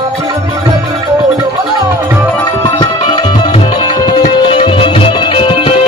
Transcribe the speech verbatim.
(no speech)